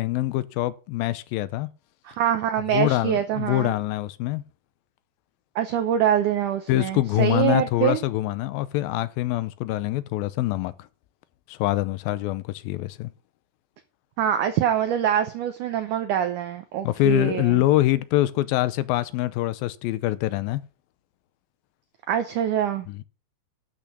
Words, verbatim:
बैंगन को chop mash किया था, हाँ हाँ वो मैश डाल किया था वो हाँ। डालना है उसमें। अच्छा वो डाल देना फिर उसको उसमें, सही है घुमाना है, यार थोड़ा फिर। सा घुमाना है, और फिर आखिरी में हम उसको डालेंगे थोड़ा सा नमक, स्वाद अनुसार जो हमको चाहिए वैसे। हाँ अच्छा मतलब लास्ट में उसमें नमक डालना है, और फिर ओके। लो हीट पे उसको चार से पाँच मिनट थोड़ा सा स्टीर करते रहना है। अच्छा अच्छा। हम्म।